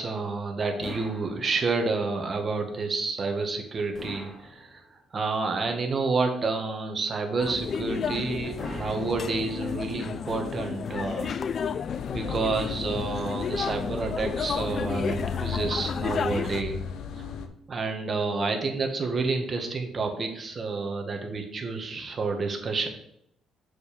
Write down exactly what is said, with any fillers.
uh, that you shared uh, about this cybersecurity. Uh, and you know what? Uh, cybersecurity nowadays is really important uh, because uh, the cyber attacks uh, are increases nowadays. And uh, I think that's a really interesting topics uh, that we choose for discussion.